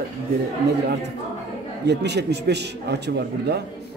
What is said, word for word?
Nedir artık? yetmiş yetmiş beş açı var burada.